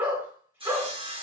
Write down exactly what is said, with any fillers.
(no speech)